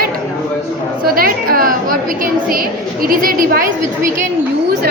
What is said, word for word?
So that uh, what we can say, it is a device which we can use